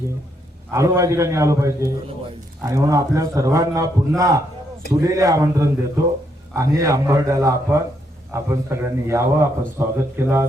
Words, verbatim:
आलो पाहिजे का नाही आलो पाहिजे. आणि म्हणून आपल्या सर्वांना पुन्हा तुलेले आमंत्रण देतो आणि अंबरड्याला आपण आपण सगळ्यांनी यावं. आपण स्वागत केलं.